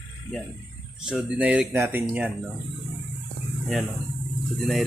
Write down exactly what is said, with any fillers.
Yan. So, dinirect natin yan, no? Ayan, no? So, dinirect